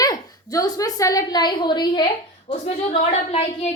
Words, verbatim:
जो उसमें cell apply हो रही है, उसमें जो रॉड अप्लाई किए